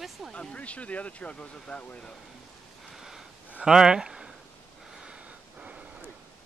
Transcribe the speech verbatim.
Whistling. I'm pretty sure the other trail goes up that way though. All right.